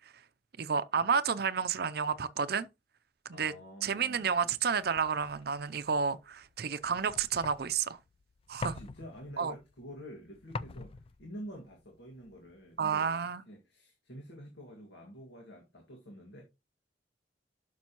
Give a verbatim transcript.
이거 아마존 할명수라는 영화 봤거든? 근데 재밌는 어, 영화 추천해달라 그러면 나는 이거 되게 강력 추천하고 있어. 아 진짜? 아니 어. 내가 그거를 넷플릭스에서 있는 건 봤어. 떠 있는 거를. 근데 아, 이게 재밌을까 싶어가지고 안 보고 하지 않- 놔뒀었는데